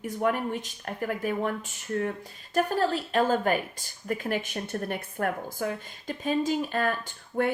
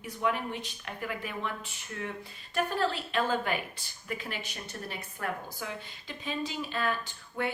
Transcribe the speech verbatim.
is one in which I feel like they want to definitely elevate the connection to the next level. So depending at where